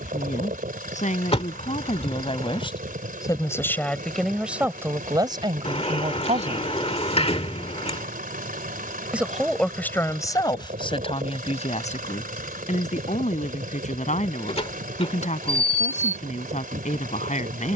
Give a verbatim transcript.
opinion, saying that you'd probably do as I wished, said Missus Shad, beginning herself to look less angry and more puzzled. He's a whole orchestra himself, said Tommy enthusiastically, and is the only living creature that I know of who can tackle a whole symphony without the aid of a hired man.